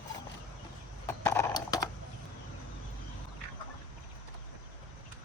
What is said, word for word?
(no speech)